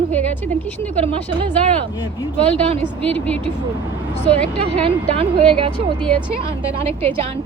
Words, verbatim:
হয়ে গেছে। দেন কি সুন্দর করে মাশাআল্লাহ যারা well done, is very beautiful. So একটা হ্যান্ড ডান হয়ে গেছে, ও দিয়েছে। আর দেন আরেকটা এই যে